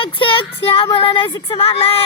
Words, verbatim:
Six six या बोला नाही सिक्स मारलाय.